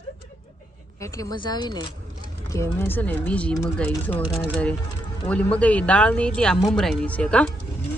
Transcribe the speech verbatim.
એટલી મજા આવી ને કે મેં છે ને બીજી મગાવી જો રાજારે ઓલી મગાવી દાળ ની હતી આ મમરાની છે કા